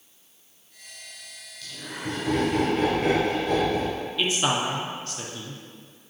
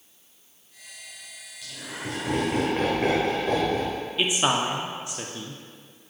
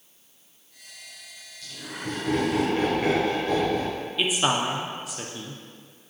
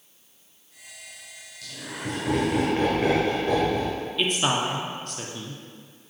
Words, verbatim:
"It's time," said he.